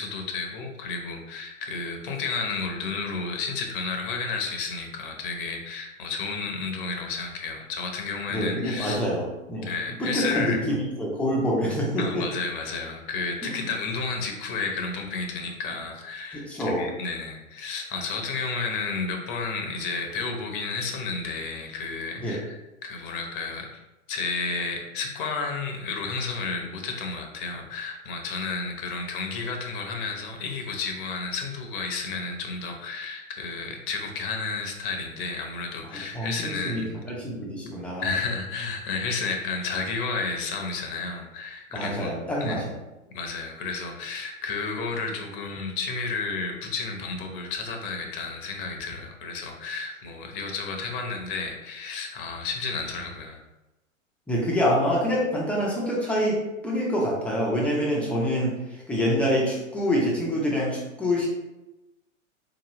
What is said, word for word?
도 되고, 그리고 그 뻥팅하는 걸 눈으로 신체 변화를 확인할 수 있으니까 되게 어, 좋은 운동이라고 생각해요. 저 같은 네, 경우에는 그게 맞아요. 네. 네, 뿌듯한 헬스를 느낌이 있어요, 거울 보면은. 아, 맞아요, 맞아요. 그 특히 딱 운동한 직후에 그런 펌핑이 되니까 되게, 그쵸. 네네. 아, 저 같은 경우에는 몇 번 이제 배워보기는 했었는데 그, 네. 그 뭐랄까요, 제 습관으로 형성을 못했던 것 같아요. 어, 저는 그런 경기 같은 걸 하면서 이기고 지고 하는 승부가 있으면은 좀 더 그 즐겁게 하는 스타일인데, 아무래도 아, 경쟁심이 헬스는 강하신 분이시구나. 네, 헬스는 약간 자기와의 싸움이잖아요. 맞아요. 그리고 딱 네, 맞아요. 맞아요. 그래서 그거를 조금 취미를 붙이는 방법을 찾아봐야겠다는 생각이 들어요. 그래서 뭐 이것저것 해봤는데 아, 쉽진 않더라고요. 네, 그게 아마 그냥 간단한 성격 차이뿐일 것 같아요. 왜냐면은 저는 그 옛날에 축구 이제 친구들이랑 축구